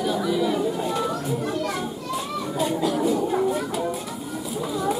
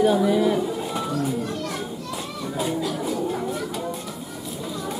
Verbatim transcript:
だね。